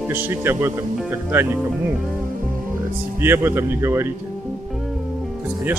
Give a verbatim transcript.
пишите об этом, никогда никому, себе об этом не говорите. То есть, конечно,